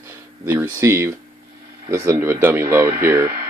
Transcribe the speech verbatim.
the receive. This is into a dummy load here.